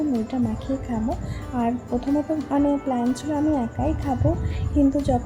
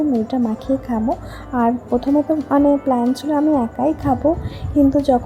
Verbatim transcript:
মুড়িটা মাখিয়ে খাবো। আর প্রথমে তো মানে প্ল্যান ছিল আমি একাই খাবো, কিন্তু যখন